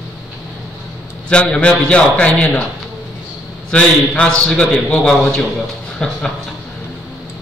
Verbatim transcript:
这样有没有比较有概念呢？所以他十个点过关，我九个。